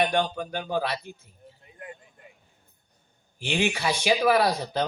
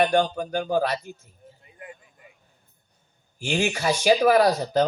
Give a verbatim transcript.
દસ પંદર માં રાજી થઈ હીરી ખાસિયત વાળા છે.